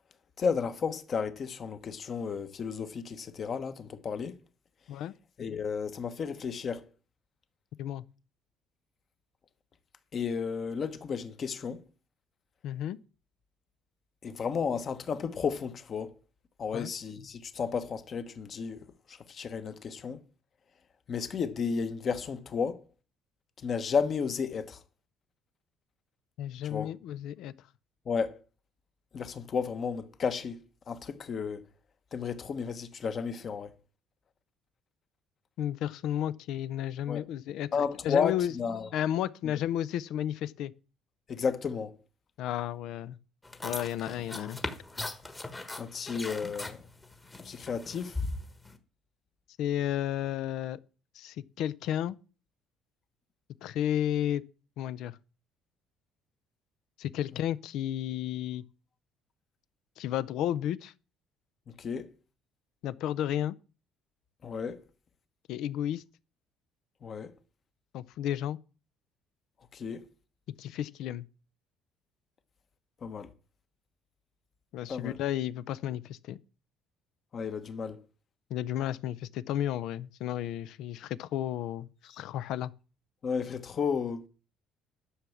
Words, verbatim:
Tu sais, la dernière fois, on s'était arrêté sur nos questions euh, philosophiques, et cetera, là, dont on parlait. Ouais, Et euh, ça m'a fait réfléchir. dis-moi. Et euh, là, du coup, bah, j'ai une question. Mhm. Et vraiment, hein, c'est un truc un peu profond, tu vois. En vrai, Ouais. si, si tu te sens pas trop inspiré, tu me dis, euh, je réfléchirai à une autre question. Mais est-ce qu'il y a des, il y a une version de toi qui n'a jamais osé être, N'ai tu vois? jamais osé être. Ouais, une version de toi vraiment en mode caché. Un truc que t'aimerais trop, mais vas-y, tu l'as jamais fait en vrai. Une personne, moi, qui n'a jamais Ouais. osé être, Un qui n'a jamais toi qui osé, n'a... un moi qui n'a jamais osé se manifester. Exactement. Ah ouais. Ouais, il y en a un, il y en a un. Un petit, euh, un petit créatif. C'est euh, c'est quelqu'un de très, comment dire? C'est quelqu'un qui qui va droit au but, Ok. n'a peur de rien, Ouais. qui est égoïste, Ouais. s'en fout des gens Ok. et qui fait ce qu'il aime. Pas mal. Bah, Pas mal. celui-là, il veut pas se manifester. Ouais, il a du mal. Il a du mal à se manifester. Tant mieux en vrai. Sinon, il, f- il ferait trop, il ferait trop hala. Ouais, il fait trop.